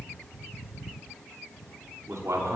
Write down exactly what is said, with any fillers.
with wild